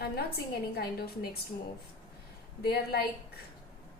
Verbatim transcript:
I'm not seeing any kind of next move. They are like